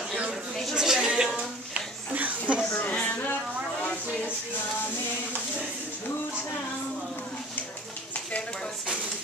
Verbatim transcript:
Santa Claus.